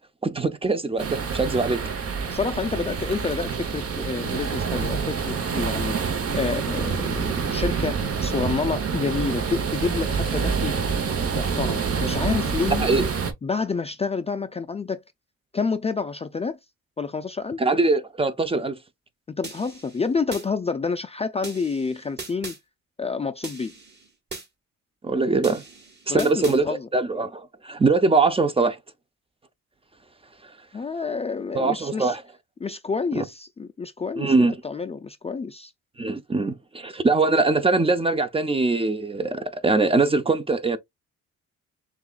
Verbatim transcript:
كنت متكاسل وقتها مش هاكذب عليك. بصراحة أنت بدأت أنت بدأت فكرة business أو فكرة يعني آآ شركة صغننة جميلة ت تجيب لك حتى دخل محترم، مش عارف ده ليه حقيقي. بعد ما اشتغلت بعد ما كان عندك كام متابع عشرة آلاف والّا خمستاشر ألف؟ كان عندي تلتاشر ألف. أنت بتهزر، يا ابني أنت بتهزر، ده أنا شحات عندي خمسين آآ مبسوط بيه. أقول لك إيه بقى، استنى بس بجد هُم دلوقتي بتهزر. يتقابلوا آه، دلوقتي بقوا عشرة فاصلة واحد. آآ بقوا عشرة مش فاصلة واحد. مش مش آه. كويس، مش كويس اللي أنت إمم. بتعمله، مش كويس. إمم، إمم. لأ هو أنا أنا فعلًا لازم أرجع تاني يعني أنزّل conte يعني